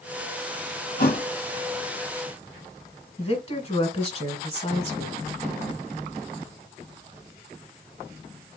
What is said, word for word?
Victor drew up his chair beside me.